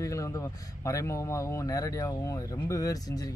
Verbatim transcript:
வந்து மறைமுகமாகவும் நேரடியாகவும் ரொம்ப பேர் செஞ்சிருக்கீங்க.